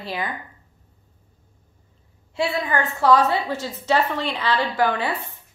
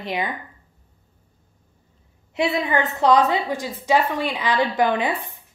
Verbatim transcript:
here. His and Hers Closet, which is definitely an added bonus.